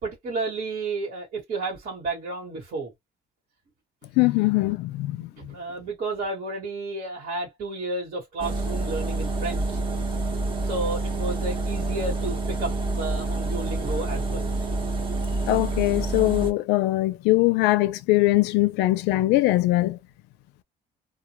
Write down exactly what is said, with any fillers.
particularly uh, if you have some background before. Uh, because I've already had two years of classroom learning in French, so it was uh, easier to pick up uh, on Duolingo as well. Okay, so uh, you have experience in French language as well.